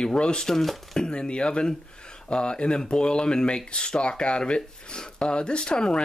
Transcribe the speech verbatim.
You roast them in the oven uh, and then boil them and make stock out of it. Uh, this time around,